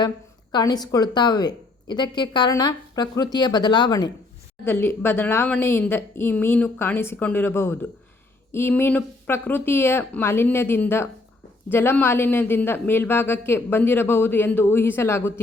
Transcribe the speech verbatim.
ಕಾಣಿಸಿಕೊಳ್ತಾವೆ. ಇದಕ್ಕೆ ಕಾರಣ ಪ್ರಕೃತಿಯ ಬದಲಾವಣೆ. ದಲ್ಲಿ ಬದಲಾವಣೆಯಿಂದ ಈ ಮೀನು ಕಾಣಿಸಿಕೊಂಡಿರಬಹುದು. ಈ ಮೀನು ಪ್ರಕೃತಿಯ ಮಾಲಿನ್ಯದಿಂದ, ಜಲಮಾಲಿನ್ಯದಿಂದ ಮೇಲ್ಭಾಗಕ್ಕೆ ಬಂದಿರಬಹುದು ಎಂದು ಊಹಿಸಲಾಗುತ್ತಿದೆ.